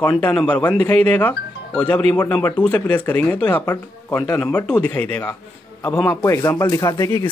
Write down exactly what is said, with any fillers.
Counter number one दिखाई देगा और जब रिमोट नंबर टू से प्रेस करेंगे तो यहाँ पर काउंटर नंबर टू दिखाई देगा। अब हम आपको एग्जांपल दिखाते हैं कि